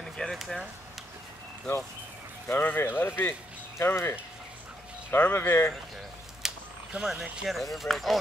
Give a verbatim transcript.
Gonna get it, Sarah? No. Come over here. Let it be. Come over here. Come over here. Okay. Come on, Nick. Get it. Let her break it. Oh.